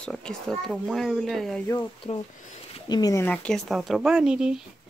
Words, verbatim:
Aquí está otro mueble, y hay otro. Y miren, aquí está otro vanity.